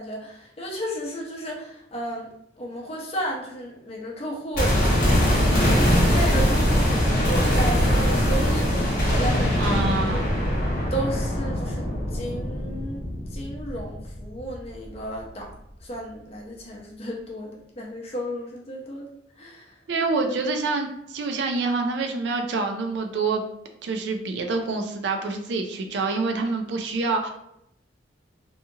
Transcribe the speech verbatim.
觉，因为确实是就是，呃，我们会算就是每个客户，每个客户在收益啊，都是就是金金融服务那个档算来的钱是最多的，来的收入是最多的。因为我觉得像就像银行，它为什么要找那么多就是别的公司的，而不是自己去招？因为他们不需要